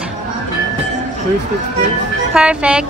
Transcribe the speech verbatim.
Three sticks, please. Perfect.